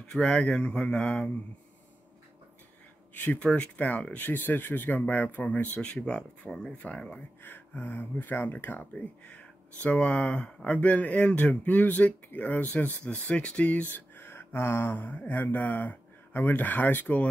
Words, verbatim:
Dragon when um, she first found it. She said she was going to buy it for me, so she bought it for me finally. Uh, we found a copy. So uh, I've been into music uh, since the sixties, uh, and uh, I went to high school